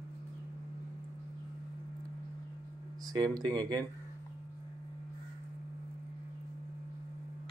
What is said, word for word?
Same thing again.